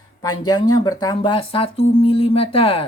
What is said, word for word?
Panjangnya bertambah satu milimeter.